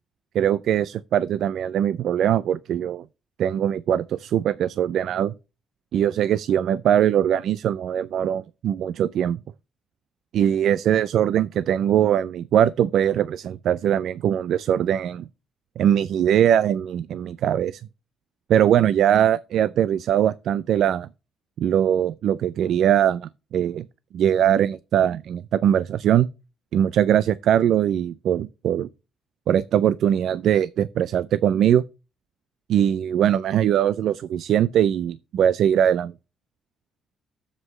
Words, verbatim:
Creo que eso es parte también de mi problema porque yo tengo mi cuarto súper desordenado y yo sé que si yo me paro y lo organizo no demoro mucho tiempo. Y ese desorden que tengo en mi cuarto puede representarse también como un desorden en, en mis ideas, en mi, en mi cabeza. Pero bueno, ya he aterrizado bastante la, lo, lo que quería eh, llegar en esta, en esta conversación. Y muchas gracias, Carlos, y por, por, por esta oportunidad de, de expresarte conmigo. Y bueno, me has ayudado lo suficiente y voy a seguir adelante.